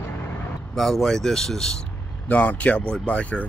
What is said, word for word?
By the way, this is Don Cowboy Biker.